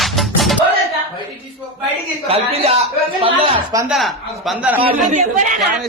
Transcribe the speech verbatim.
స్పందన స్పందన స్పందన